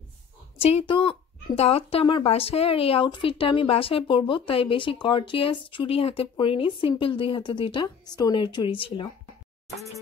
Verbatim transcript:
যেহেতু দাওয়াতটা আমার বাসায় আর এই আউটফিটটা আমি বাসায় পরবো, তাই বেশি গর্জিয়াস চুড়ি হাতে পরিনি, সিম্পল দুই হাতে দুইটা স্টোনের চুড়ি ছিল।